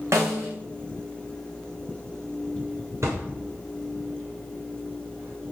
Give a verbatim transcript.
(no speech)